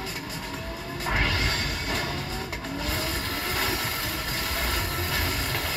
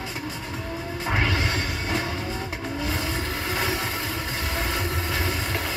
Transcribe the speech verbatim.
(no speech)